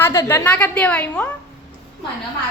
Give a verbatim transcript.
આ તો ધનાક જ દેવાય હો મને